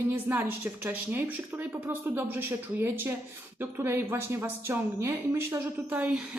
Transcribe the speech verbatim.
nie znaliście wcześniej, przy której po prostu dobrze się czujecie, do której właśnie Was ciągnie i myślę, że tutaj